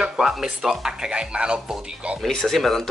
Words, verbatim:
Qua mi sto a cagare in mano, ve lo dico. Melissa sembra tanto